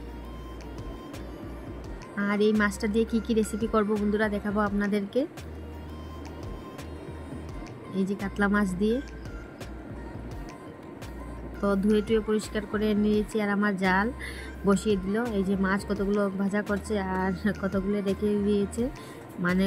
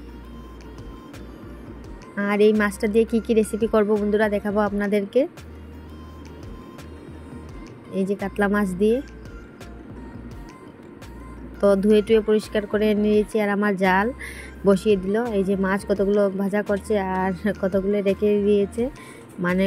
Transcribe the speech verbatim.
আর এই মাছটা দিয়ে কি কি রেসিপি করব বন্ধুরা দেখাবো আপনাদেরকে। এই যে কাতলা মাছ দিয়ে তো ধুয়ে টুয়ে পরিষ্কার করে নিয়েছি। আর আমার জাল বসিয়ে দিল। এই যে মাছ কতগুলো ভাজা করছে আর কতগুলো রেখে দিয়েছে, মানে